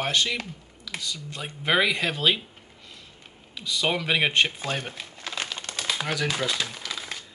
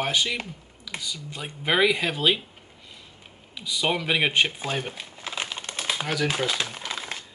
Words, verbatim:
Spicy. It's like very heavily salt and vinegar chip flavored. That's interesting.